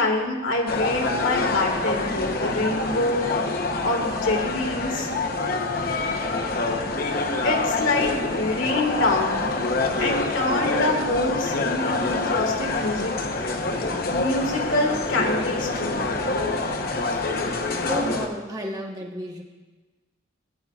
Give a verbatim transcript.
time I weighed my battle rainbow on jellies, it's like rain down and turned the whole scene into frosted music, musical candy store. Oh, I love that visual.